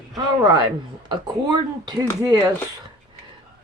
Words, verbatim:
Alright, according to this